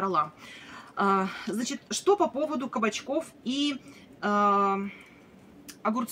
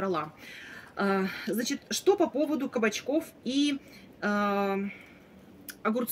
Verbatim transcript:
Значит, что по поводу кабачков и э, огурцов.